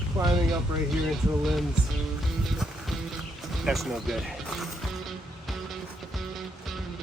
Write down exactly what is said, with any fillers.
Climbing up right here into the limbs. That's no good.